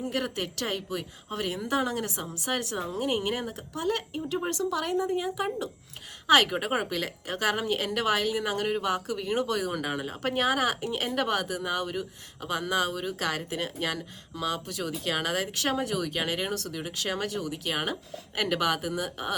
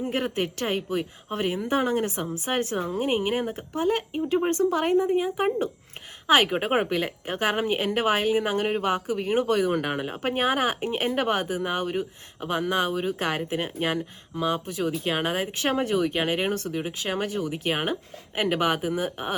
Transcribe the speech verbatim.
ഭയങ്കര തെറ്റായിപ്പോയി, അവരെന്താണ് അങ്ങനെ സംസാരിച്ചത്, അങ്ങനെ ഇങ്ങനെയെന്നൊക്കെ പല യൂട്യൂബേഴ്സും പറയുന്നത് ഞാൻ കണ്ടു. ആയിക്കോട്ടെ, കുഴപ്പമില്ല, കാരണം എൻ്റെ വായിൽ നിന്ന് അങ്ങനെ ഒരു വാക്ക് വീണു പോയത് കൊണ്ടാണല്ലോ. അപ്പം ഞാൻ എൻ്റെ ഭാഗത്ത് നിന്ന് ആ ഒരു വന്ന ആ ഒരു കാര്യത്തിന് ഞാൻ മാപ്പ് ചോദിക്കുകയാണ്, അതായത് ക്ഷമ ചോദിക്കുകയാണ്, രേണുസുധിയോട് ക്ഷമ ചോദിക്കുകയാണ് എൻ്റെ ഭാഗത്തു നിന്ന്.